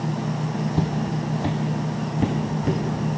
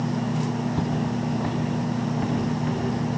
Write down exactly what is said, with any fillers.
(no speech)